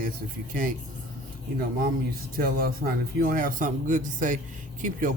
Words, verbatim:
If you can't, you know, Mom used to tell us, honey, if you don't have something good to say, keep your